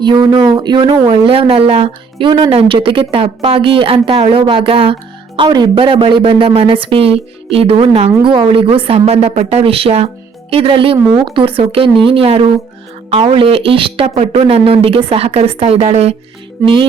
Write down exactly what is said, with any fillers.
ಇವನು ಇವನು ಒಳ್ಳೆಯವನಲ್ಲ, ಇವನು ನನ್ನ ಜೊತೆಗೆ ತಪ್ಪಾಗಿ ಅಂತ ಅಳೋವಾಗ ಅವರಿಬ್ಬರ ಬಳಿ ಬಂದ ಮನಸ್ವಿ, ಇದು ನಂಗೂ ಅವಳಿಗೂ ಸಂಬಂಧಪಟ್ಟ ವಿಷಯ, ಇದರಲ್ಲಿ ಮೂಗ್ ತೂರ್ಸೋಕೆ ನೀನ್ ಯಾರು? ಅವಳೇ ಇಷ್ಟಪಟ್ಟು ನನ್ನೊಂದಿಗೆ ಸಹಕರಿಸ್ತಾ ಇದ್ದಾಳೆ, ನೀ